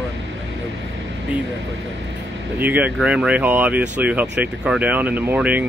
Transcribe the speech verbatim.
and go beaving quickly. You got Graham Rahal, obviously, who helped shake the car down in the morning.